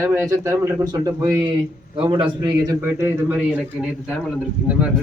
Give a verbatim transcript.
தேவை ஏதாச்சும் தேமல் இருக்குன்னு சொல்லிட்டு போய் கவர்மெண்ட் ஹாஸ்பிட்டல் ஏதாச்சும் போயிட்டு இது மாதிரி எனக்கு நேற்று தேமல் வந்துருக்கு, இந்த மாதிரி